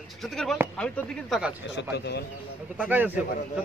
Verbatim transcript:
সত্যি করে বল, আমি তোর দিকে তাকাচ্ছি, সত্যি কথা বল, তো তাকাই আছে ওখানে।